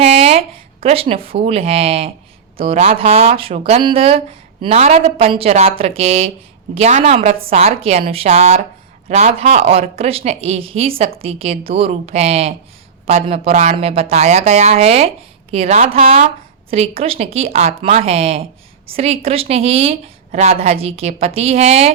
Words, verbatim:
है, कृष्ण फूल हैं। तो राधा सुगंध नारद पंचरात्र के ज्ञानामृत सार के अनुसार राधा और कृष्ण एक ही शक्ति के दो रूप हैं। पद्म पुराण में बताया गया है कि राधा श्री कृष्ण की आत्मा है, श्री कृष्ण ही राधा जी के पति हैं